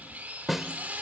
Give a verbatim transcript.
(no speech)